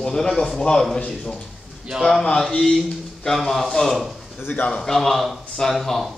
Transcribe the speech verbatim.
我的那个符号有没有写错？伽马一、伽马二，这是伽马，伽马三哈。